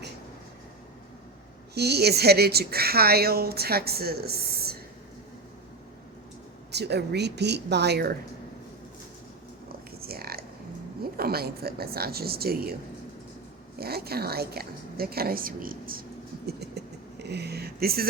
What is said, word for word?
He is headed to Kyle, Texas, to a repeat buyer. Look at that. You don't mind foot massages, do you? Yeah, I kind of like them. They're kind of sweet. This is